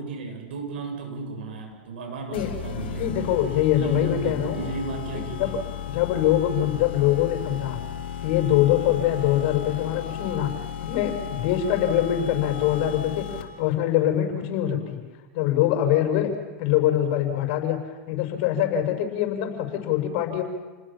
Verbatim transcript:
dire यार दो plan तक उनको बनाया तो बार बार नहीं नहीं देखो यही है ना भाई मैं कह रहा हूँ जब जब लोग जब लोगों ने समझा ये दो दो सौ रुपये दो हज़ार रुपये से हमारा कुछ नहीं होना, हमें देश का डेवलपमेंट करना है, दो हज़ार रुपये से पर्सनल डेवलपमेंट कुछ नहीं हो सकती। जब लोग अवेयर हुए फिर लोगों ने उस बारे को हटा दिया। नहीं तो सोचो ऐसा कहते थे कि ये मतलब सबसे छोटी पार्टी